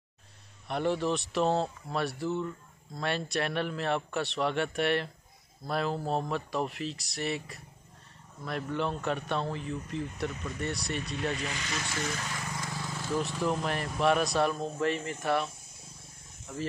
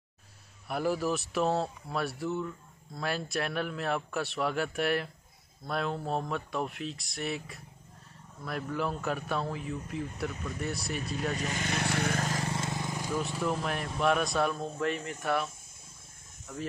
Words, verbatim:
Hello दोस्तों, मज़दूर man channel में आपका स्वागत है। मैं हूं मोहम्मद तौफीक शेख। मैं बिलोंग करता हूं यूपी उत्तर प्रदेश से, ज़िला जौनपुर से। दोस्तों, मैं बारह साल मुंबई में था। अभी